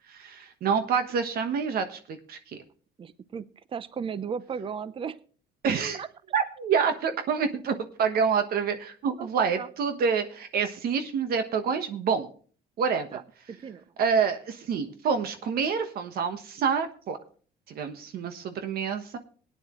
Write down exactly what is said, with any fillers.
Não apagues a chama e eu já te explico porquê. Porque estás com medo do apagão outra vez. Já estou com medo do apagão outra vez. Lá é tudo, é, é sismos, é apagões, bom, whatever. Uh, sim, fomos comer, fomos almoçar, claro. Tivemos uma sobremesa